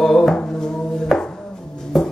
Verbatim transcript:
Oh,